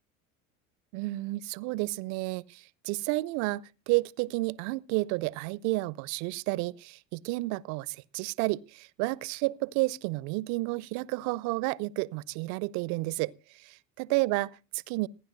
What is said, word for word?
うーん、そうですね。実際には定期的にアンケートでアイデアを募集したり、意見箱を設置したり、ワークショップ形式のミーティングを開く方法がよく用いられているんです。例えば、月に